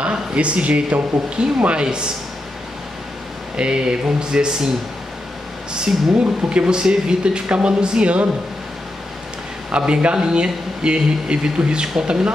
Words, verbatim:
Esse jeito é um pouquinho mais, é, vamos dizer assim, seguro, porque você evita de ficar manuseando a bengalinha e evita o risco de contaminação.